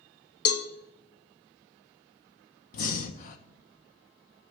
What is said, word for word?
(no speech)